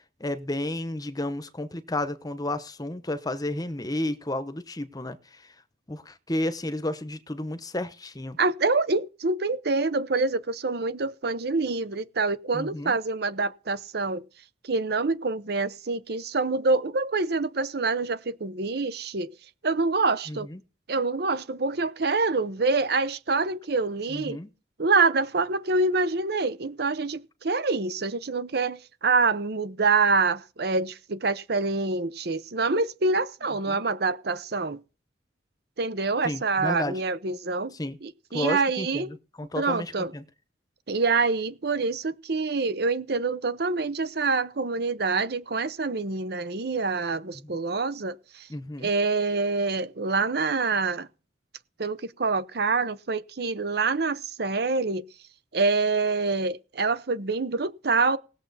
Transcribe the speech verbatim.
é bem, digamos, complicada quando o assunto é fazer remake ou algo do tipo, né? Porque, assim, eles gostam de tudo muito certinho. Até eu en- super entendo, por exemplo, eu sou muito fã de livro e tal, e quando Uhum, fazem uma adaptação que não me convém assim, que só mudou uma coisinha do personagem, eu já fico, vixe, eu não gosto. uhum, Eu não gosto, porque eu quero ver a história que eu li uhum, lá, da forma que eu imaginei. Então a gente quer isso, a gente não quer ah, mudar, é, de ficar diferente. Senão é uma inspiração, não é uhum. uma adaptação. Entendeu? Sim, Essa verdade. minha visão. Sim, E, e lógico que aí, entendo. Com, totalmente pronto. compreendo. E aí, por isso que eu entendo totalmente essa comunidade com essa menina aí, a musculosa, Uhum, é, lá na, pelo que colocaram, foi que lá na série é, ela foi bem brutal